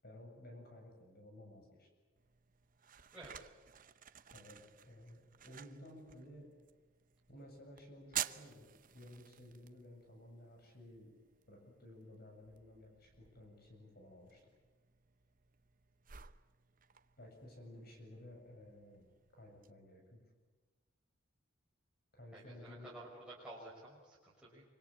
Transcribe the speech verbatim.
Ben, o, ben onu kaybettim. Ben ondan vazgeçtim. Evet. Yani, o yüzden hani bu mesela şey oluşturuyor. Görmek istediğimde benim tamamen her şeyi bırakıp da yolda derlememden yaklaşık muhtemelen iki yıl falan almıştır. Belki de senin de bir şeyleri e, kaybetmen gerekiyor. Kaybetmene kadar burada kalacaksan sıkıntı değil.